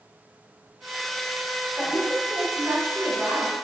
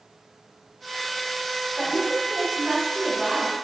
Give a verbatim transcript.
Participants must be advised